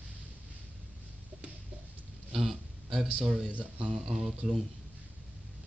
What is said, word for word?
Uh, sorry, the uh, our clone.